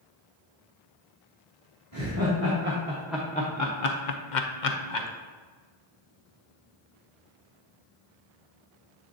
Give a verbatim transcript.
(no speech)